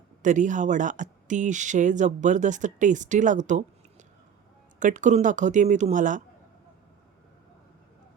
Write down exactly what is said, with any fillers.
तरी हा वडा अतिशय जबरदस्त टेस्टी लागतो. कट करून दाखवते मी तुम्हाला.